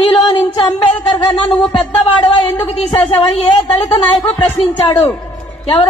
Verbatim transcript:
నీలో నుంచి అంబేద్కర్ గారిని నువ్వు పెద్దవాడువా ఎందుకు తీసేసావని ఏ దళిత నాయకుడు ప్రశ్నించాడు? ఎవరు